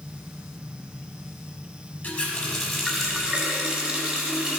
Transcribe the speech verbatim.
(no speech)